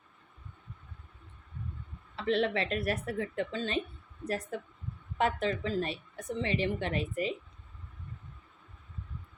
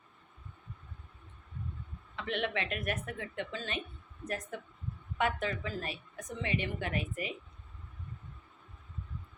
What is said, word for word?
आपल्याला बॅटर जास्त घट्ट पण नाही, जास्त पातळ पण नाही, असं मीडियम करायचं आहे.